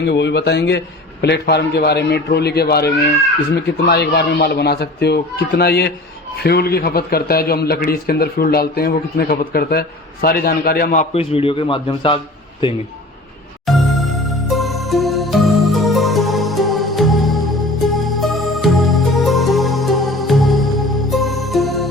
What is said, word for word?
वो भी बताएंगे, प्लेटफार्म के बारे में, ट्रॉली के बारे में, इसमें कितना एक बार में माल बना सकते हो, कितना ये फ्यूल की खपत करता है, जो हम लकड़ी इसके अंदर फ्यूल डालते हैं वो कितने खपत करता है, सारी जानकारी हम आपको इस वीडियो के माध्यम से आज देंगे।